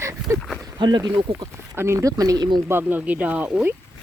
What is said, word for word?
Hala, ginuko ka. Anindot maning imong bag nga gidaoy.